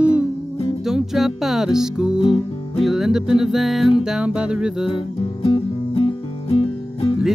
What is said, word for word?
Don't drop out of school, or you'll end up in a van down by the river.